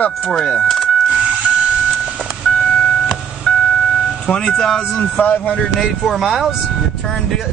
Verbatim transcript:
up for you. twenty thousand five hundred eighty-four miles. Return